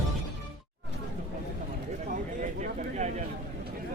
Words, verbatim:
करके आ जाए।